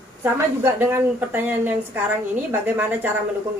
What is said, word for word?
Sama juga dengan pertanyaan yang sekarang ini, bagaimana cara mendukung